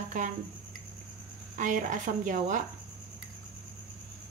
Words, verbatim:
akan air asam jawa.